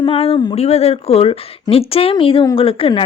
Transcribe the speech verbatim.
மாதம் முடிவதற்குள் நிச்சயம் இது உங்களுக்கு